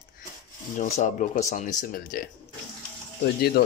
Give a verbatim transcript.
जो सा आप लोग को आसानी से मिल जाए। तो जी